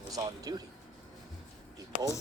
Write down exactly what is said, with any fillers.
was on duty. He pulled